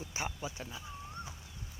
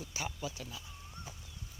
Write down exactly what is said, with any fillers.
พุทธวจนะ